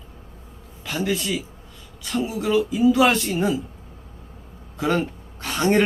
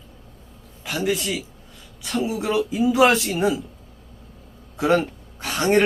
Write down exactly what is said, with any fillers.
반드시 천국으로 인도할 수 있는 그런 강의를